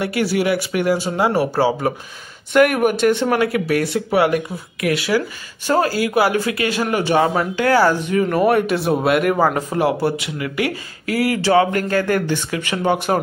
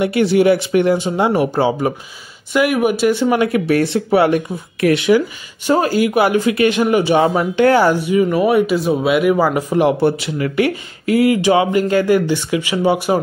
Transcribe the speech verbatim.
మనకి zero experience ఉన్నా no problem. So ఇవి వచ్చేసి మనకి బేసిక్ క్వాలిఫికేషన్. సో ఈ క్వాలిఫికేషన్లో జాబ్ అంటే as you know it is a very wonderful opportunity. ఈ జాబ్ లింక్ అయితే డిస్క్రిప్షన్ బాక్స్లో